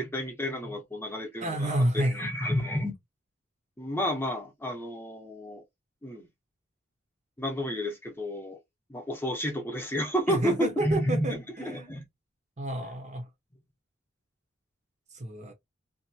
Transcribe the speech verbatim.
絶対みたいなのがこう流れてるのがあって、まあまあ、あのー、うん、何度も言うですけど、まあ、恐ろしいとこですよ。ああ、そうだっ